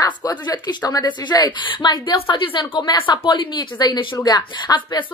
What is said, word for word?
as coisas do jeito que estão, não é desse jeito? Mas Deus está dizendo, começa a pôr limites aí neste lugar. As pessoas